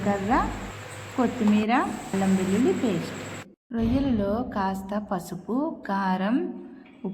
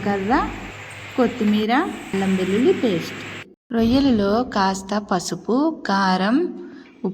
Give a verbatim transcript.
కర్ర, కొత్తిమీర, అల్లం వెల్లుల్లి పేస్ట్. రొయ్యలలో కాస్త పసుపు, కారం,